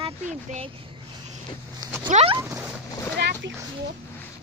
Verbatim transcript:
Happy big. Yeah? Happy cool.